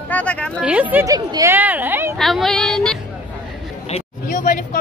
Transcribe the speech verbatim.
You're sitting there, right? I'm